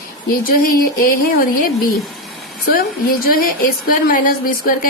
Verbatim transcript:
ये जो है ये ए है और ये बी। सो so, ये जो है ए स्क्वायर माइनस बी स्क्वायर का